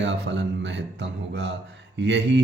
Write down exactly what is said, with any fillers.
फलन महत्तम होगा। यही